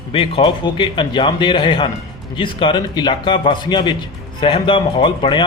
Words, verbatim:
ਬੇਖੌਫ ਹੋ ਕੇ ਅੰਜਾਮ ਦੇ ਰਹੇ ਹਨ, ਜਿਸ ਕਾਰਨ ਇਲਾਕਾ ਵਾਸੀਆਂ ਵਿੱਚ ਸਹਿਮ ਦਾ ਮਾਹੌਲ ਬਣਿਆ